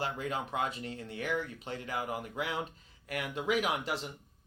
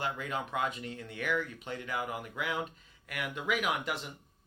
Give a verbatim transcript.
that radon progeny in the air, you plate it out on the ground, and the radon doesn't